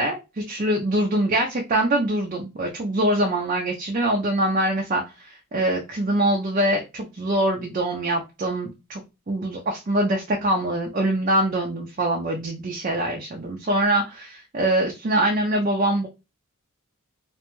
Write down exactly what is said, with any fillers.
güçlü durdum. Gerçekten de durdum. Böyle çok zor zamanlar geçirdim. O dönemlerde mesela e, kızım oldu ve çok zor bir doğum yaptım. Çok aslında destek almalıydım. Ölümden döndüm falan, böyle ciddi şeyler yaşadım. Sonra e, üstüne annemle babam